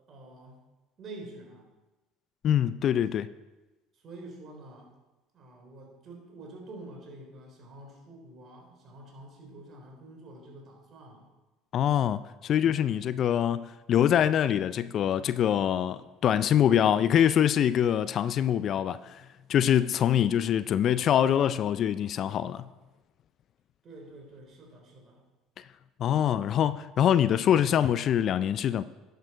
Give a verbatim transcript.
呃内卷啊。嗯，对对对。所以说呢，啊、我就我就动了这个想要出国、想要长期留下来工作的这个打算了。哦，所以就是你这个留在那里的这个这个短期目标，也可以说是一个长期目标吧，就是从你就是准备去澳洲的时候就已经想好了。对对对，是的，是的。哦，然后然后你的硕士项目是两年制的